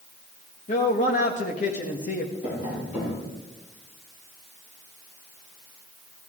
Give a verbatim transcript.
You know, run out to the kitchen and see if